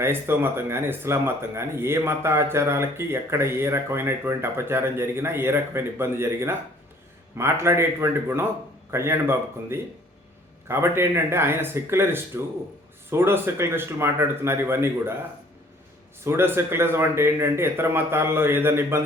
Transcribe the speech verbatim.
క్రైస్తవ మతం కానీ ఇస్లాం మతం కానీ ఏ మత ఆచారాలకి ఎక్కడ ఏ రకమైనటువంటి అపచారం జరిగినా ఏ రకమైన ఇబ్బంది జరిగినా మాట్లాడేటువంటి గుణం కళ్యాణ్ బాబుకు ఉంది. కాబట్టి ఏంటంటే ఆయన సెక్యులరిస్టు, సూడో సెక్యులరిస్టులు మాట్లాడుతున్నారు ఇవన్నీ కూడా. సూడో సెక్యులరిజం అంటే ఏంటంటే ఇతర మతాల్లో ఏదైనా ఇబ్బంది